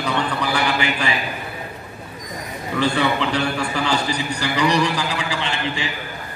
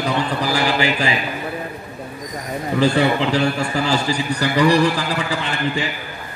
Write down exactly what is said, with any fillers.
क्रमांक पल्ला येत आहे थोडंसं पडझड असताना अष्टसिद्धी संघ हो हो चांगला फटका पाहायला मिळते.